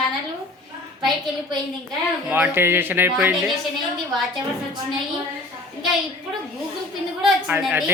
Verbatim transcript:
Channel పైకి వెళ్ళిపోయింది, ఇంకా మానిటైజేషన్ అయిపోయింది, వాచ్ అవర్స్ వచ్చినాయి, ఇంకా ఇప్పుడు గూగుల్ పిన్ కూడా వచ్చింది.